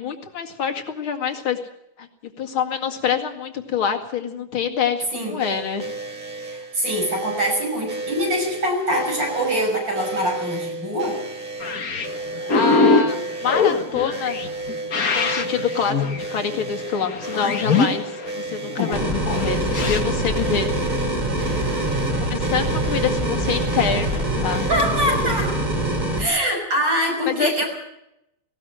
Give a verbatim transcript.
muito mais forte como jamais fez. E o pessoal menospreza muito o pilates, eles não têm ideia de como Sim. é, né. Sim, isso acontece muito. E me deixa te perguntar, tu já correu naquelas maratonas de rua? Ah, maratona no sentido clássico de quarenta e dois quilômetros, não, jamais. Você nunca vai me correr. Se ver você me ver. Começando uma corrida assim, você interna, tá? Ai, porque Mas eu... eu